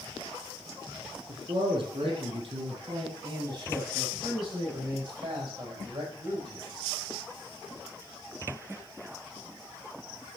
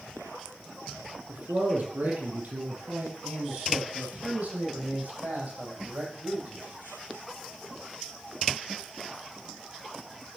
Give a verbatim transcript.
The flow is breaking between the point and the ship, but previously it remains fast on a direct route.